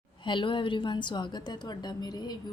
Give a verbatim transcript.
hello everyone, स्वागत है ਤੁਹਾਡਾ ਮੇਰੇ